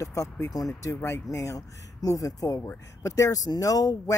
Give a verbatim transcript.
the fuck we gonna do right now moving forward. But there's no way